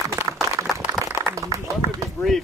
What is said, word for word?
I'm going to be brief.